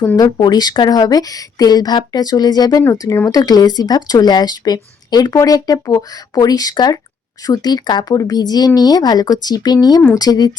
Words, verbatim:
সুন্দর পরিষ্কার হবে, তেল ভাবটা চলে যাবে, নতুনের মতো গ্লেসি ভাব চলে আসবে। এরপরে একটা পরিষ্কার সুতির কাপড় ভিজিয়ে নিয়ে ভালো করে চিপে নিয়ে মুছে দিচ্ছি